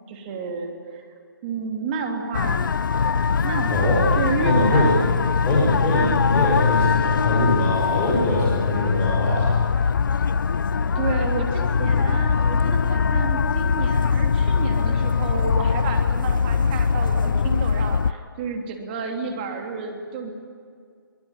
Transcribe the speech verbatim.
就是嗯漫画漫画就是日本漫对，我之前我记得好像今年还是去年的时候，我还把这漫画下到我的 Kindle 上，就是整个一本儿就是就